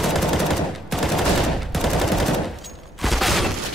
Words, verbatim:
(no speech)